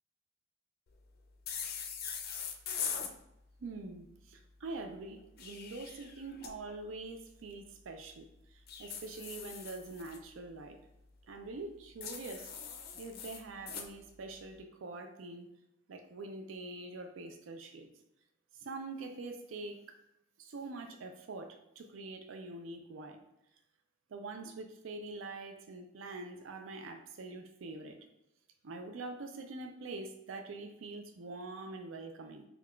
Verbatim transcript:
Hmm, I agree. Window seating always feels special, especially when there's natural light. I'm really curious if they have any special decor theme like vintage or pastel shades. Some cafes take so much effort to create a unique vibe. The ones with fairy lights and plants are my absolute favorite. I would love to sit in a place that really feels warm and welcoming.